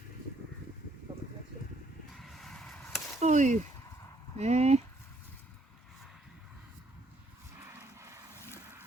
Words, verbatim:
Uy. Eh.